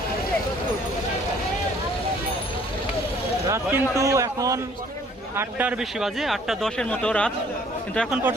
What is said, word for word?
রাত কিন্তু এখন আটটার বেশি বাজে, আটটা দশের মতো রাত, কিন্তু এখন